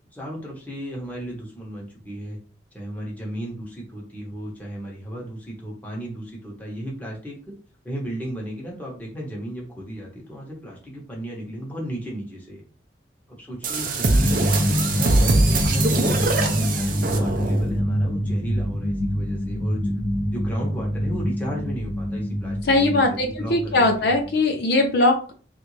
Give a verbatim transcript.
चारों तरफ से हमारे लिए दुश्मन बन चुकी है। चाहे हमारी ज़मीन दूषित होती हो, चाहे हमारी हवा दूषित हो, पानी दूषित होता है। यही प्लास्टिक कहीं बिल्डिंग बनेगी ना तो आप देखना ज़मीन जब खोदी जाती है तो वहाँ से प्लास्टिक की पन्नियाँ निकलेंगी बहुत नीचे-नीचे से। अब सोचिए ज़मीन में कितना ज़्यादा जो वाटर लेवल है हमारा वो ज़हरीला हो रहा है इसी की वज़ह से और ज जो ग्राउंड वाटर है वो रिचार्ज भी नहीं हो पाता इसी प्लास्टिक की सही वज़ह बात से, है, क्योंकि ब्लॉक कर क्या होता देती है है। कि ये ब्लॉक